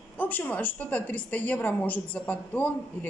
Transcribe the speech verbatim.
В общем, что-то триста евро может за поддон или